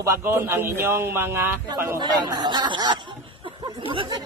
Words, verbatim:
Bagon ang inyong mga pangutang.